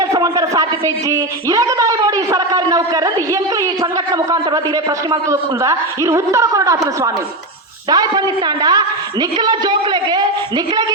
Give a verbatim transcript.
समांतर साध्यते easy इरगदाय board ಈ ಸರ್ಕಾರಿ ನೌಕರರು ಎಂಕಲು ಈ ಸಂಘಟನೆ ಮುಖಾಂತರ ಇರೆ ಪ್ರಶ್ನೆ ಮಾಡ್ತದಕ್ಕುಂದ ಇರು ಉತ್ತರ ಕೊರಡಾಸನ ಸ್ವಾಮಿ ದಾಯ ಪಂದಿಸ್ತಾಂಡ ನಿಕ್ಕಲ ಜೋಕ್ಲೆಗೆ ನಿಕ್ಕಲ